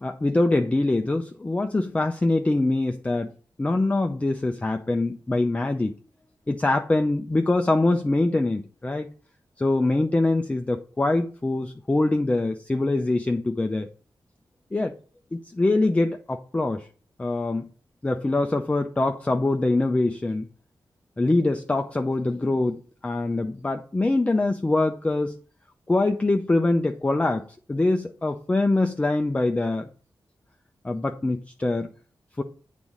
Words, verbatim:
uh, without a delay. Those what's is fascinating me is that none of this has happened by magic. It's happened because someone's maintaining it, right? So maintenance is the quiet force holding the civilization together. Yeah, it's really get applause. Um, the philosopher talks about the innovation, leaders talks about the growth, and but maintenance workers quietly prevent a collapse. There's a famous line by the uh, Buckminster